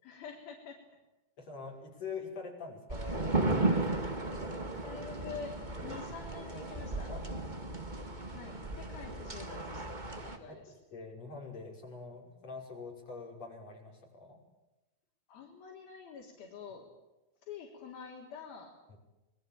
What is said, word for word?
え、その、いつ行かれたんですか？大学は。大学に、さんねんで行きました。はい。で、帰って就活したってぐら帰ってきいです。て、日本でそのフランス語を使う場面はありましたか？はあんまりないんですけど、ついこの間、い。